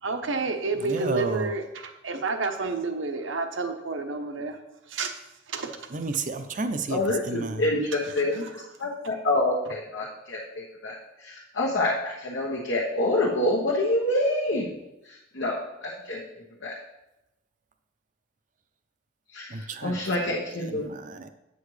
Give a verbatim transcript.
Okay, it be Yeah. delivered. If I got something to do with it, I teleport it over there. Let me see. I'm trying to see if Oh, it's this in is my. interesting. Okay. Oh, okay. Not get paperback. I was like, I can only get Audible. What do you mean? No, I can get paperback. I'm Or trying to should I see if get it's in Kindle? my.